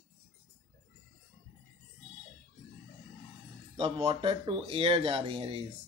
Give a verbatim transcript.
तो अब water to air जा रही है रेज,